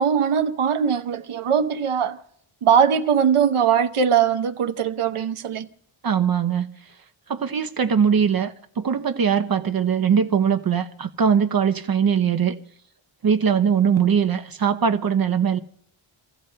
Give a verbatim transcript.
ஓ! ஆனா அது பாருங்க உங்களுக்கு எவ்வளோ பெரிய பாதிப்பு வந்து உங்க வாழ்க்கையில வந்து குடுத்துருக்கு அப்படின்னு சொல்லி. ஆமாங்க. அப்ப ஃபீஸ் கட்ட முடியல. அப்ப குடும்பத்த யார் பார்த்துக்கிறது? ரெண்டே பொம்பள புள்ள. அக்கா வந்து காலேஜ் ஃபைனல் இயரு. வீட்ல வந்து ஒண்ணும் முடியல. சாப்பாடு கூட நிலைமை இல்ல.